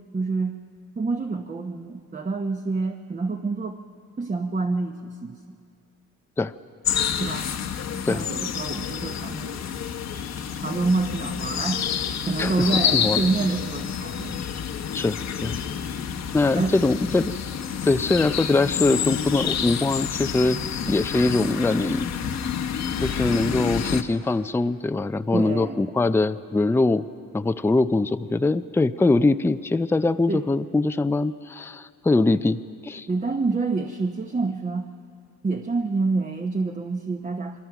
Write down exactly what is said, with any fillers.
就是通过这种沟通得到一些可能和工作不相关的一些信息。对，是吧？对。比如说我们这个长周末去哪玩，可能都在对面的时候。是是。那这种这种对，虽然说起来是跟普通无关，其实也是一种让你就是能够心情放松，对吧？然后能够很快的融入，然后投入工作。我觉得对各有利弊。其实在家工作和公司上班各有利弊。但是你这也是，就像你说，也正是因为这个东西大家